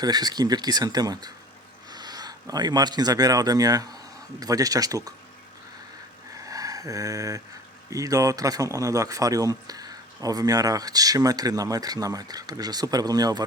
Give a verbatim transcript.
Przede wszystkim wielki sentyment. No i Marcin zabiera ode mnie dwadzieścia sztuk. I do, trafią one do akwarium o wymiarach trzy metry na metr na metr. Także super będą miały wartość.